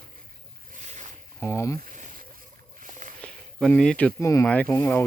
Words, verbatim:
หอมวันนี้จุดมุ่งหมายของเรา